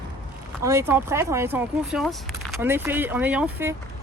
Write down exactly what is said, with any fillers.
en étant prête, en étant en confiance, en, effet, en ayant fait